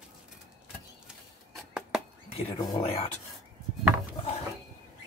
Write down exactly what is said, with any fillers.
Get it all out.